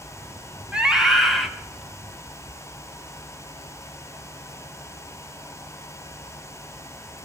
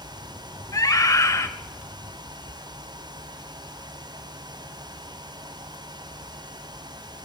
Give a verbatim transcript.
(no speech)